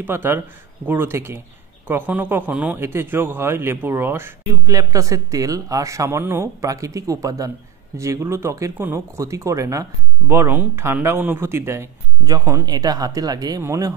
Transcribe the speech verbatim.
পাতার গুঁড়ো থেকে। কখনো কখনো এতে যোগ হয় লেবুর রস, ইউক্যালিপটাসের তেল আর সামান্য প্রাকৃতিক উপাদান, যেগুলো ত্বকের কোনো ক্ষতি করে না, বরং ঠান্ডা অনুভূতি দেয়। যখন এটা হাতে লাগে মনে